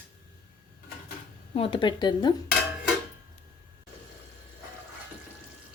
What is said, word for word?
మూత పెట్టేద్దాం.